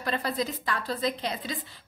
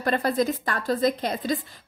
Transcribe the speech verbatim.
para fazer estátuas equestres